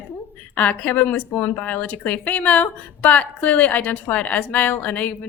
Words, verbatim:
Uh, Kevin was born biologically a female, but clearly identified as male and even